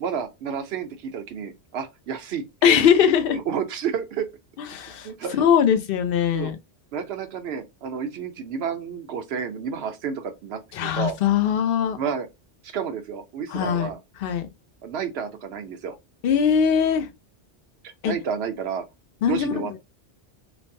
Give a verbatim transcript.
まだななせんえんって聞いたときに、あ、安いって思ってしまう。そうですよね。なかなかね、あのいちにちにまんごせんえん、にまんはっせんえんとかってなってくるやと、ばまあ、しかもですよ、ウィー。スラーはい、ははい。ナイターとかないんですよ。えええ、ナイターないから、4時に終わっ、何時まで